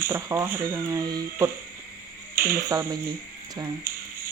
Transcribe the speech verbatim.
ប្រហោះឬថ្ងៃពុតគឺម្សិលមិញនេះចា